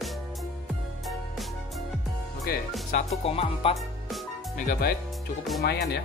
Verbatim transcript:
Oke, satu koma empat megabyte cukup lumayan ya.